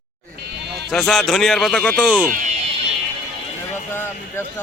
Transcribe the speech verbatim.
চাচা ধনিয়ার পাতা কত?